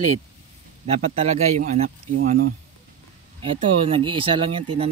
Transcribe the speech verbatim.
Dapat talaga yung anak, yung ano. Ito, nag-iisa lang yan, tinan